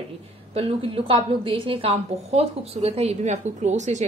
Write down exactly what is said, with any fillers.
पल्लू की लुक आप लोग देख लें, काम बहुत खूबसूरत है। ये भी मैं आपको क्लोज से